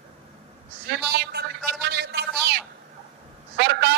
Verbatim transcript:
सीमा अतिक्रमण येतात सरकार